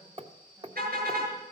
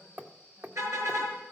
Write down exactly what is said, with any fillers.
(no speech)